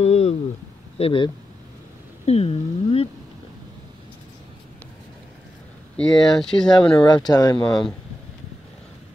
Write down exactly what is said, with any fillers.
Ooh. Hey, babe. Yeah, she's having a rough time, Mom.